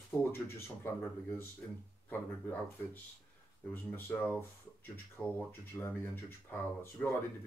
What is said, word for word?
four judges from Planet Red Leaguers in Planet Red League outfits. There was myself, Judge Court, Judge Lemmy and Judge Power. So we all had individual